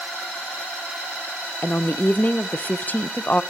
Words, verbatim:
And on the evening of the fifteenth of August,